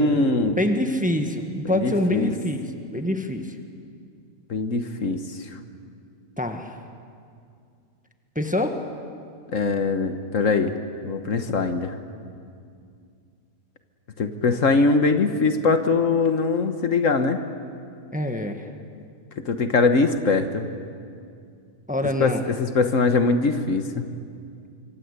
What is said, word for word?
Hum. Bem difícil. Pode bem ser um bem difícil. Bem difícil. Bem difícil. Tá. Pensou? É, peraí, vou pensar ainda. Tem que pensar em um bem difícil pra tu não se ligar, né? É. Porque tu tem cara de esperto. Ora não. Esses personagens é muito difícil.